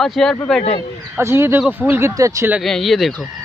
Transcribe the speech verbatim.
Chair पे बैठे। अच्छा ये देखो फूल कितने अच्छे लगे हैं, ये देखो।